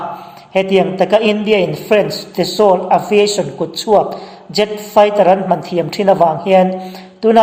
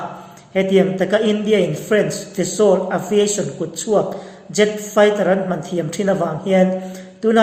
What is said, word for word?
hetiang taka India in France Tissot Aviation Kutsuak jet fighter an man thiam thina wang hian tuna